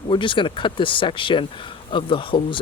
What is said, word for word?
We're just going to cut this section of the hose